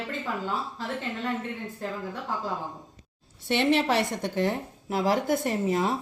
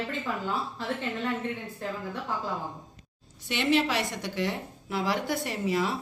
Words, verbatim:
எப்படி பண்ணலாம், அதுக்கு என்னெல்லாம் இன்க்ரீடியன்ட்ஸ் தேவைங்கிறத பார்க்கலாம் வாங்க. சேமியா பாயசத்துக்கு நான் வறுத்த சேமியா